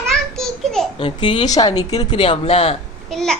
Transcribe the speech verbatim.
கீஷா நீ கிறுக்கிறியாம்ல? இல்ல